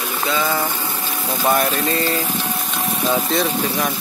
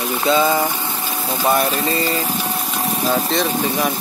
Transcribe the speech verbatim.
juga pompa air ini hadir dengan